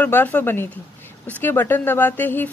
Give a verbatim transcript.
और बर्फ बनी थी। उसके बटन दबाते ही